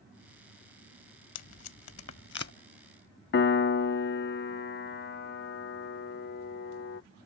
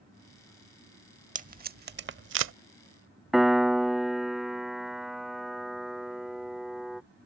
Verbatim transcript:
(no speech)